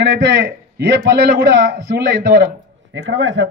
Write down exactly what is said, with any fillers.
నేనైతే ఏ పల్లెలో కూడా చూడలే ఇంతవరకు. ఎక్కడ